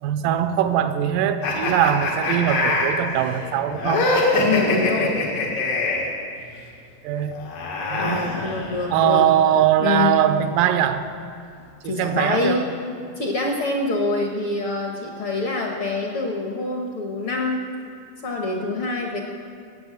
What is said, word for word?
Làm sao không bận gì hết, ý là mình sẽ đi vào buổi cuối tuần đầu tháng sáu đúng không? Ờ, là mình bay à? Chị xem vé chưa? Chị đang xem rồi thì uh, chị thấy là vé từ hôm thứ năm sau đến thứ hai về